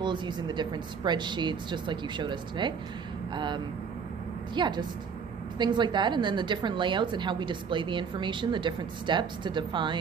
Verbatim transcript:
using the different spreadsheets, just like you showed us today. Um, yeah, just things like that, and then the different layouts and how we display the information, the different steps to define